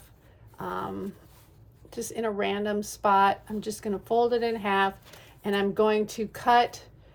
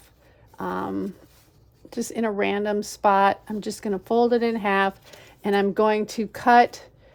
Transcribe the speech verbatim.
um, just in a random spot. I'm just going to fold it in half, and I'm going to cut